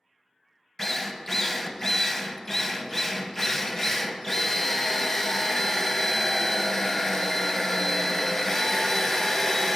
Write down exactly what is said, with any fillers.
(no speech)